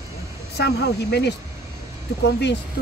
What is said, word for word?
somehow he managed to convince to